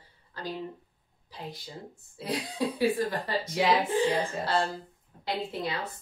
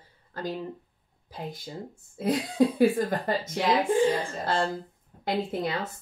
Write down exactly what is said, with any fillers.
I mean, patience is a virtue. Yes, yes, yes. Um, anything else